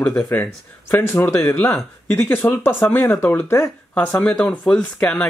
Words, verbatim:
ಬಿಡುತ್ತೆ friends friends ನೋಡ್ತಾ ಇದ್ದೀರಲ್ಲ ಇದಕ್ಕೆ ಸ್ವಲ್ಪ ಸಮಯನ ತಗೊಳುತ್ತೆ ಆ ಸಮಯ ತಗೊಂಡು ಫುಲ್ ಸ್ಕ್ಯಾನ್